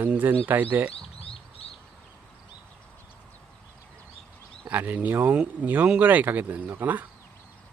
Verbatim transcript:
安全帯で、あれにほん、にほんぐらいかけてるのかな。